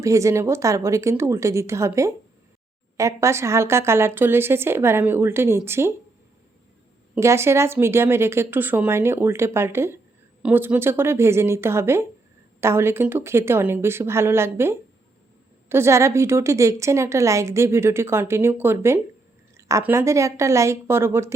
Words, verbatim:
ভেজে নেব, তারপরে কিন্তু উল্টে দিতে হবে। এক পাশ হালকা কালার চলে এসেছে, এবার আমি উল্টে নিচ্ছি। গ্যাসের আঁচ মিডিয়ামে রেখে একটু সময় নিয়ে উল্টে পাল্টে মুচমুচে করে ভেজে নিতে হবে, তাহলে কিন্তু খেতে অনেক বেশি ভালো লাগবে। তো যারা ভিডিওটি দেখছেন একটা লাইক দিয়ে ভিডিওটি কন্টিনিউ করবেন। আপনাদের একটা লাইক পরবর্তী